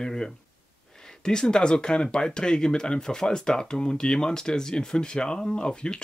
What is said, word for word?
Dies sind also keine Beiträge mit einem Verfallsdatum und jemand, der sich in fünf Jahren auf YouTube